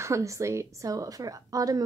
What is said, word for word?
honestly. So for autumn